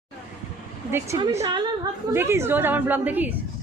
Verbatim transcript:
দেখছিস, দেখিস রোজ আমার ব্লগ দেখিস?